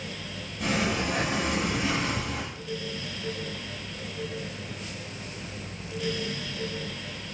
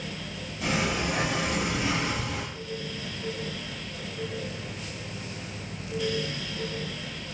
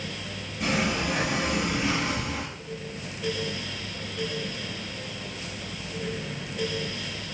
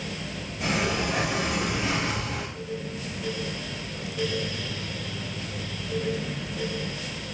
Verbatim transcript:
(no speech)